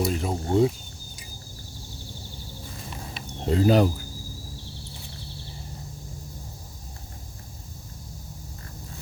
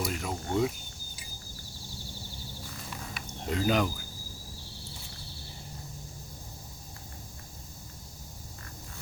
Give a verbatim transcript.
It don't work. Who knows?